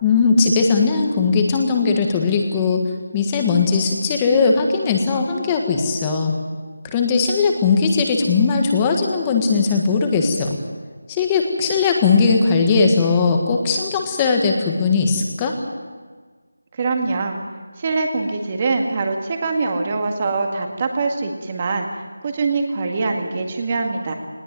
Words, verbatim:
음, 집에서는 공기청정기를 돌리고 미세먼지 수치를 확인해서 환기하고 있어. 그런데 실내 공기질이 정말 좋아지는 건지는 잘 모르겠어. 실내, 실내 공기 관리에서 꼭 신경 써야 될 부분이 있을까? 그럼요. 실내 공기질은 바로 체감이 어려워서 답답할 수 있지만 꾸준히 관리하는 게 중요합니다.